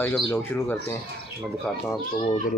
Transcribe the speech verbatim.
आज का व्लॉग शुरू करते हैं। मैं दिखाता हूँ आपको वो